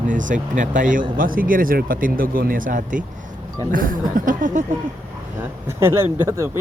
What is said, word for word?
Sa pinatayo ba? Sige, reserve patindogon niya sa ati. Ha? Alam do to.